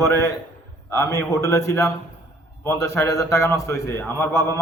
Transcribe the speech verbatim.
পরে আমি হোটেলে ছিলাম, পঞ্চাশ ষাট হাজার টাকা নষ্ট হয়েছে। আমার বাবা